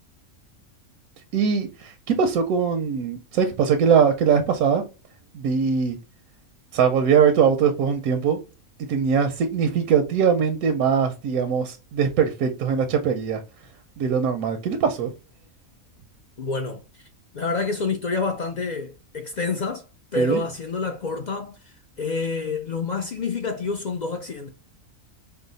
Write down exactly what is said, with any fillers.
¿Y qué pasó con... ¿Sabes qué pasó? Que la, que la vez pasada vi... O sea, volví a ver tu auto después de un tiempo y tenía significativamente más, digamos, desperfectos en la chapería de lo normal. ¿Qué le pasó? Bueno, la verdad que son historias bastante extensas, pero ¿Sí? haciéndola corta, eh, lo más significativo son dos accidentes.